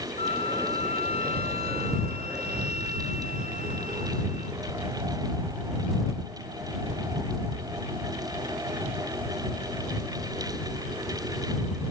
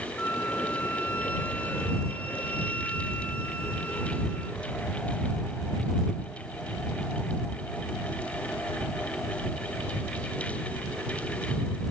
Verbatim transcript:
(no speech)